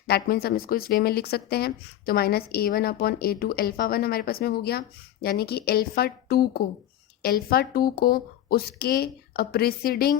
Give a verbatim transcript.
that means हम इसको इस वे में लिख सकते हैं, तो minus A one upon A to alpha one हमारे पास में हो गया, यानी कि एल्फ़ा टू को एल्फ़ा टू को उसके प्रीसीडिंग